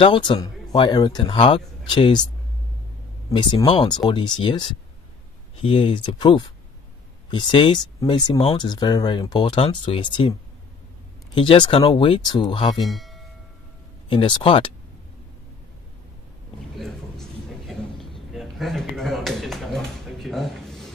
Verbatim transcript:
doubting why Erik ten Hag chased Mason Mount all these years. Here is the proof. He says Mason Mount is very very important to his team. He just cannot wait to have him in the squad. Thank you very much. Thank you.